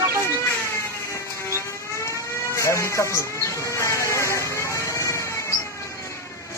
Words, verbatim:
Ya buka tuh.